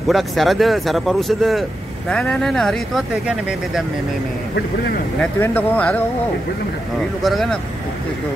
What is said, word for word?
ගොඩක් සැරද සැරපරුසද නෑ නෑ නෑ හරියටවත් ඒ කියන්නේ මේ මේ දැන් මේ මේ මේ නැති වෙන්න කොහොම අර ඔව් ඔව් කරගෙන